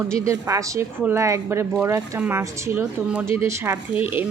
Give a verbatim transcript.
মসজিদের পাশে খোলা একবারে বড় একটা মাঠ ছিল, তো মসজিদের সাথেই এই